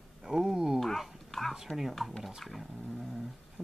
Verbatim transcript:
Ooh, it's turning out. What else we got? Uh,